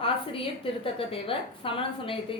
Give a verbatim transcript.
ஆசிரியர் திருத்தக்க தேவர் சமண சமயத்தை